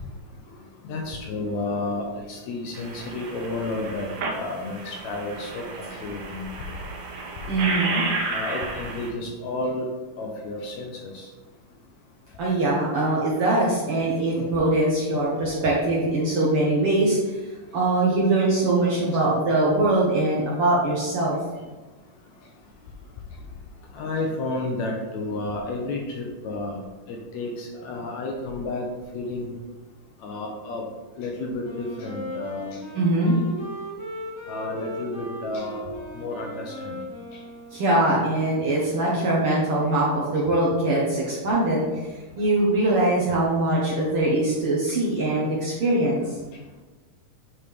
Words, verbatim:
That's true. Uh, it's the sensory overload that uh, makes travel so captivating. Mm-hmm. Uh, it engages all of your senses. Uh, yeah, uh, it does, and it broadens your perspective in so many ways. Uh, you learn so much about the world and about yourself. I found that too. Uh, every trip uh, it takes, uh, I come back feeling uh, a little bit different, uh, Mm-hmm. a little bit uh, more understanding. Yeah, and it's like your mental map of the world gets expanded. You realize how much there is to see and experience.